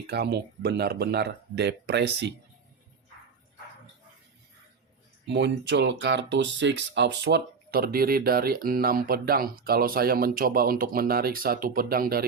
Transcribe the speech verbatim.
kamu benar-benar depresi. Muncul kartu Six of Swords terdiri dari enam pedang. Kalau saya mencoba untuk menarik satu pedang dari